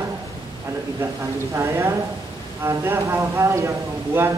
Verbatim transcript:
ada tidak saling saya, ada hal-hal yang membuat